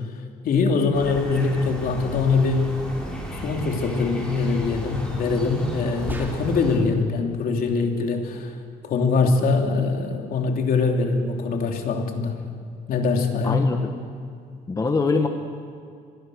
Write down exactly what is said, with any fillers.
İyi, o zaman önümüzdeki toplantıda ona bir sunum fırsatı verelim, verelim e, ve konu belirleyelim. Yani projeyle ilgili konu varsa e, ona bir görev verelim o konu başlığı altında. Ne dersin Ayhan? Aynen öyle. Bana da öyle